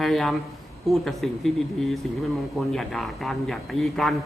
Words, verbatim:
พยายามพูดแต่สิ่งที่ดีๆสิ่งที่เป็นมงคลอย่าด่ากันอย่าตีกัน